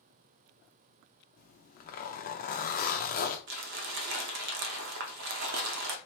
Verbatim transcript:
(no speech)